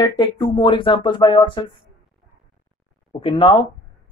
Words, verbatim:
Take two more examples by yourself. Okay, now